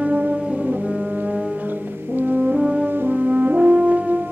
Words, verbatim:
(no speech)